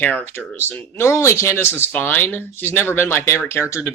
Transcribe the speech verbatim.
characters. And normally Candace is fine. She's never been my favorite character to